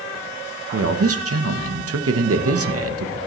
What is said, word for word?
Well, this gentleman took it into his head